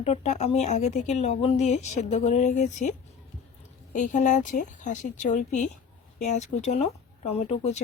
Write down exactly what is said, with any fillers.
মটরটা আমি আগে থেকে লবণ দিয়ে সেদ্ধ করে রেখেছি। এইখানে আছে খাসির চর্বি, পেঁয়াজ কুচনো, টমেটো কুচনো।